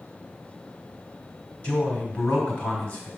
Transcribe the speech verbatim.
Joy broke upon his face.